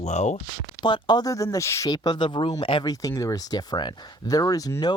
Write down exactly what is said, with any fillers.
low, but other than the shape of the room, everything there is different. There is no